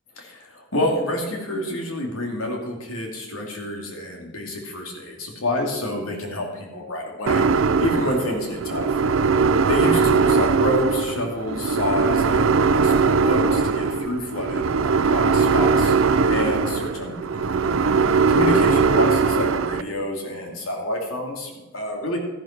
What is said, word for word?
Well, rescue crews usually bring medical kits, stretchers, and basic first aid supplies so they can help people right away, even when things get tough. They use tools like ropes, shovels, saws, and really small boats to get through flooded or blocked spots and search under the ground. Communication devices like radios and satellite phones uh, really